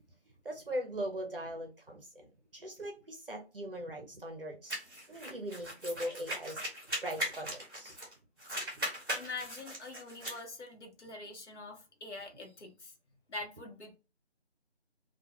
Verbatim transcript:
That's where global dialogue comes in. Just like we set human rights standards, maybe we need global A I rights standards. Imagine a universal declaration of A I ethics that would be